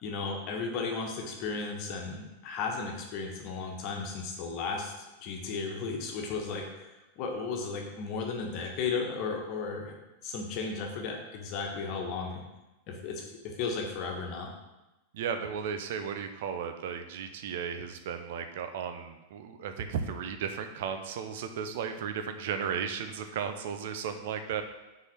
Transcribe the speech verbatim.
you know, everybody wants to experience and hasn't experienced in a long time since the last G T A release, which was like, what, what was it, like more than a decade or, or, or some change? I forget exactly how long. If it's, it feels like forever now. Yeah, well, they say, what do you call it? Like G T A has been like uh, on, I think, three different consoles at this, like three different generations of consoles or something like that.